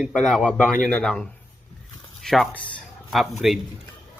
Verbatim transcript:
Pala ako, abangan nyo na lang. Shocks upgrade.